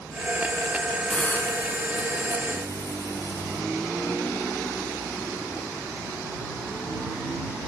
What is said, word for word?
(no speech)